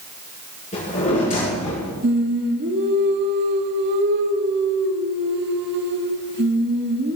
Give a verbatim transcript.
(no speech)